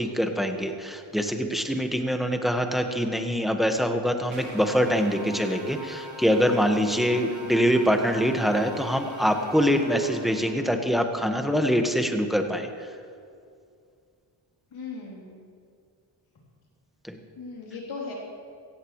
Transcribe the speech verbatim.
ठीक कर पाएंगे। जैसे कि पिछली मीटिंग में उन्होंने कहा था कि नहीं, अब ऐसा होगा तो हम एक बफर टाइम देके चलेंगे कि अगर मान लीजिए डिलीवरी पार्टनर लेट आ रहा है तो हम आपको लेट मैसेज भेजेंगे ताकि आप खाना थोड़ा लेट से शुरू कर पाएं। तो हुँ, ये तो है।